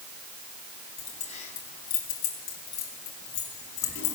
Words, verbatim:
(no speech)